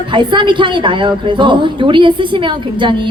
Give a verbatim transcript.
발사믹 향이 나요. 그래서 어. 요리에 쓰시면 굉장히